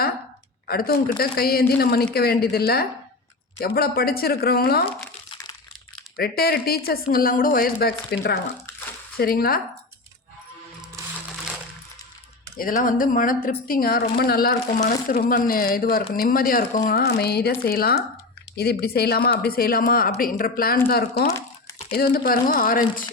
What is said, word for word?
அடுத்தவங்கக்கிட்ட கையேந்தி நம்ம நிற்க வேண்டியதில்லை. எவ்வளோ படிச்சிருக்கிறவங்களும் ரிட்டையர்டு டீச்சர்ஸுங்கெல்லாம் கூட ஒயர் பேக்ஸ் பின்னுறாங்க. சரிங்களா? இதெல்லாம் வந்து மன திருப்திங்க. ரொம்ப நல்லாயிருக்கும், மனசு ரொம்ப இதுவாக இருக்கும், நிம்மதியாக இருக்குங்க. அமைதியாக செய்யலாம். இது இப்படி செய்யலாமா அப்படி செய்யலாமா அப்படின்ற பிளான் தான் இருக்கும். இது வந்து பாருங்கள் ஆரஞ்சு